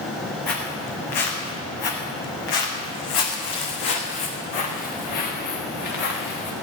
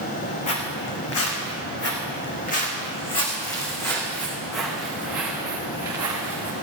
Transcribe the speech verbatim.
(no speech)